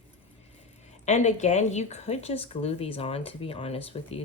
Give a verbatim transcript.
And again, you could just glue these on, to be honest with you.